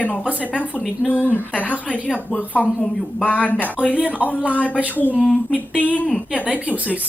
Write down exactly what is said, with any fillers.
น้องก็ใช้แป้งฝุ่นนิดนึงแต่ถ้าใครที่แบบ work from home อยู่บ้านแบบเอ้ยเรียนออนไลน์ประชุมมีตติ้งอยากได้ผิว